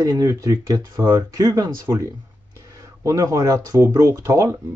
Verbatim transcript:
in uttrycket för kubens volym. Och nu har jag två bråktal.